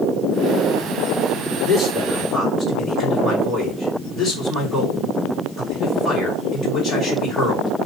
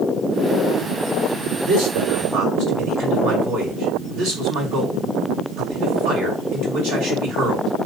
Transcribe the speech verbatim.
This letter promised to be the end of my voyage. This was my goal, a pit of fire into which I should be hurled.